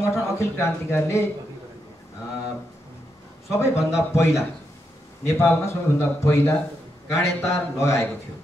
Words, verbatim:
संगठन अखिल क्रान्तिकारीले सबैभन्दा पहिला नेपालमा सबैभन्दा पहिला काँडेतार लगाएको थियो।